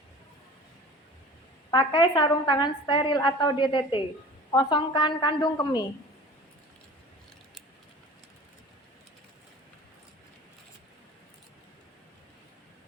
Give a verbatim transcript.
Pakai sarung tangan steril atau D T T. Kosongkan kandung kemih.